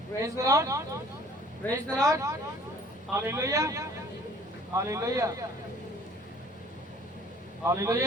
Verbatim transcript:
Praise the Lord. Praise the Lord. Hallelujah. Hallelujah. Hallelujah.